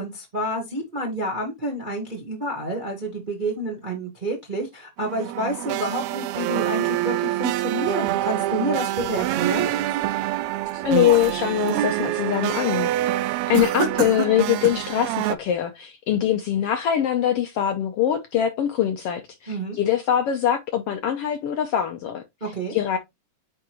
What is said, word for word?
Und zwar sieht man ja Ampeln eigentlich überall, also die begegnen einem täglich, aber ich weiß überhaupt nicht, wie die eigentlich wirklich funktionieren. Kannst du mir das bitte erklären? Hallo, schauen wir uns das mal zusammen an. Eine Ampel regelt den Straßenverkehr, indem sie nacheinander die Farben Rot, Gelb und Grün zeigt. Mhm. Jede Farbe sagt, ob man anhalten oder fahren soll. Die Okay.